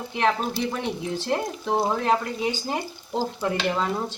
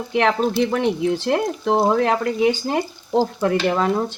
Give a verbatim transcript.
કે આપણું ઘી બની ગયું છે, તો હવે આપણે ગેસને ઓફ કરી દેવાનો છે।